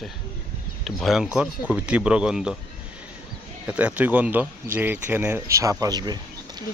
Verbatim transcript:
ভয়ঙ্কর, খুবই তীব্র গন্ধ, এত এতই গন্ধ যে এখানে সাপ আসবে।